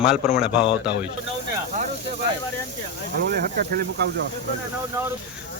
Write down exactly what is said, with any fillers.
માલ પ્રમાણે ભાવ આવતા હોય છે.